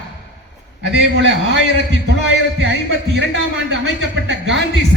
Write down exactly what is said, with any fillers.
அதே போல ஆயிரத்தி தொள்ளாயிரத்தி ஐம்பத்தி இரண்டாம் ஆண்டு அமைக்கப்பட்ட காந்தி